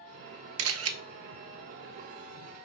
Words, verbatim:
(no speech)